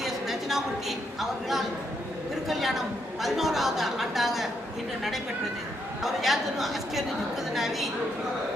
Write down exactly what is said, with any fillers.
தட்சிணாமூர்த்தி அவர்களால் திருக்கல்யாணம் பதினோராவது ஆண்டாக இன்று நடைபெற்றது. அவர் யாத்திரும் அஸ்கர்